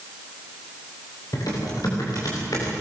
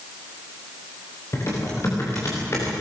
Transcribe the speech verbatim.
(no speech)